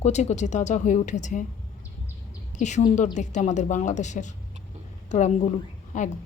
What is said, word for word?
কচি কচি তাজা হয়ে উঠেছে। কি সুন্দর দেখতে আমাদের বাংলাদেশের গ্রামগুলো, এক